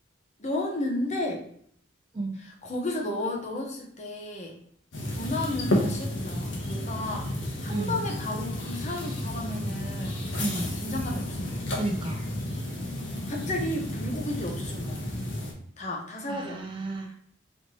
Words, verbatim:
넣었는데 응. 거기서 넣어, 넣었을 때 전화는 다시 했고요. 내가 한 번에 바로 이 사람이 들어가면은 긴장감이 없어요. 그러니까 갑자기 불고기들이 없어진 거야. 다, 다 사라져. 아.